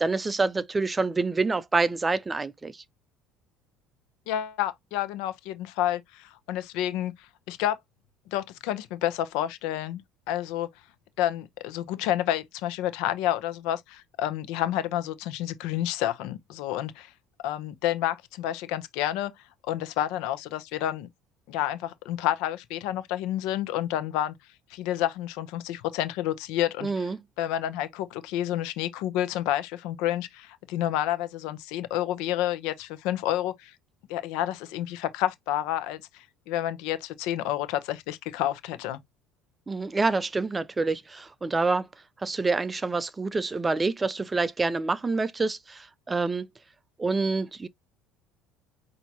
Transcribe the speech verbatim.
dann ist es halt natürlich schon Win-Win auf beiden Seiten eigentlich. Ja, ja, genau, auf jeden Fall. Und deswegen, ich glaube, doch, das könnte ich mir besser vorstellen. Also dann äh, so Gutscheine bei zum Beispiel bei Thalia oder sowas, ähm, die haben halt immer so zum Beispiel diese Grinch-Sachen so und ähm, den mag ich zum Beispiel ganz gerne. Und es war dann auch so, dass wir dann ja einfach ein paar Tage später noch dahin sind und dann waren viele Sachen schon fünfzig Prozent reduziert. Und Mhm. wenn man dann halt guckt, okay, so eine Schneekugel zum Beispiel vom Grinch, die normalerweise sonst zehn Euro wäre, jetzt für fünf Euro, ja, ja, das ist irgendwie verkraftbarer, als wie wenn man die jetzt für zehn Euro tatsächlich gekauft hätte. Mhm. Ja, das stimmt natürlich. Und da hast du dir eigentlich schon was Gutes überlegt, was du vielleicht gerne machen möchtest. Ähm, und